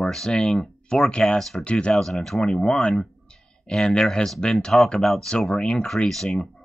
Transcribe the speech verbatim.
We're seeing forecasts for two thousand twenty-one, and there has been talk about silver increasing